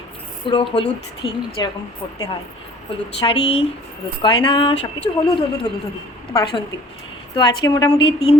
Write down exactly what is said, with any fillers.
পুরো হলুদ থিম যেরকম করতে হয়, হলুদ শাড়ি, হলুদ গয়না, সব কিছু হলুদ হলুদ হলুদ হলুদ বাসন্তী। তো আজকে মোটামুটি তিন